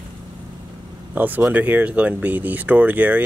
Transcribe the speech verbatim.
Also under here is going to be the storage area.